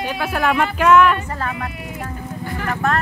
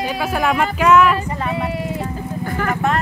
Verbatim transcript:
May pasalamat ka. Salamat ng laban.